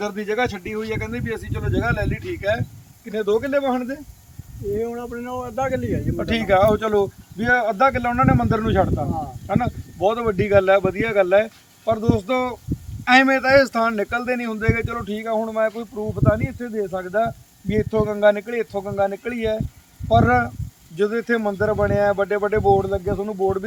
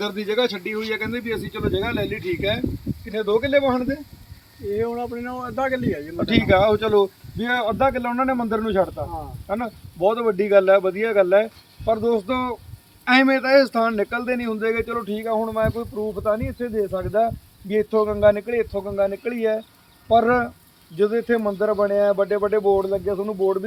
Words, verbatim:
ਡੰਗਰ ਦੀ ਜਗ੍ਹਾ ਛੱਡੀ ਹੋਈ ਹੈ, ਕਹਿੰਦੇ ਵੀ ਅਸੀਂ ਚਲੋ ਜਗ੍ਹਾ ਲੈ ਲਈ, ਠੀਕ ਹੈ। ਕਿੰਨੇ ਦੋ ਕਿੱਲੇ ਵਾਹਣ ਦੇ? ਇਹ ਹੁਣ ਆਪਣੇ ਨਾਲ ਅੱਧਾ ਕਿੱਲੇ ਹੈ ਜੀ। ਠੀਕ ਆ, ਉਹ ਚਲੋ ਵੀ ਅੱਧਾ ਕਿੱਲਾ ਉਹਨਾਂ ਨੇ ਮੰਦਰ ਨੂੰ ਛੱਡਤਾ ਹਨਾ, ਬਹੁਤ ਵੱਡੀ ਗੱਲ ਹੈ, ਵਧੀਆ ਗੱਲ ਹੈ। ਪਰ ਦੋਸਤੋ ਐਵੇਂ ਤਾਂ ਇਹ ਸਥਾਨ ਨਿਕਲਦੇ ਨਹੀਂ ਹੁੰਦੇਗੇ। ਚਲੋ ਠੀਕ ਆ, ਹੁਣ ਮੈਂ ਕੋਈ ਪ੍ਰੂਫ ਤਾਂ ਨਹੀਂ ਇੱਥੇ ਦੇ ਸਕਦਾ ਵੀ ਇੱਥੋਂ ਗੰਗਾ ਨਿਕਲੀ ਇੱਥੋਂ ਗੰਗਾ ਨਿਕਲੀ ਹੈ, ਪਰ ਜਦੋਂ ਇੱਥੇ ਮੰਦਰ ਬਣਿਆ ਵੱਡੇ ਵੱਡੇ ਬੋਰਡ ਲੱਗੇ, ਤੁਹਾਨੂੰ ਬੋਰਡ